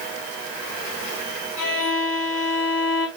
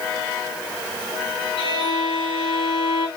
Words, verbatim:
(no speech)